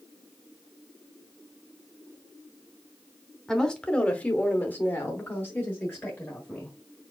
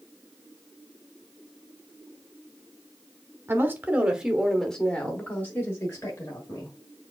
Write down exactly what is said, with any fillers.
I must put on a few ornaments now because it is expected of me.